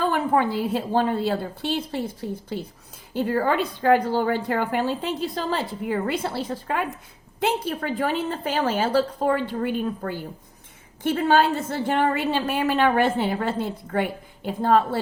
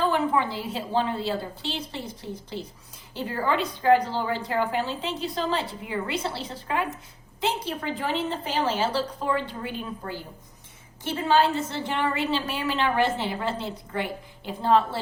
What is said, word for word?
so important that you hit one or the other. Please, please, please, please. If you're already subscribed to the Little Red Tarot family, thank you so much. If you're recently subscribed, thank you for joining the family. I look forward to reading for you. Keep in mind, this is a general reading that may or may not resonate. If it resonates, great. If not, let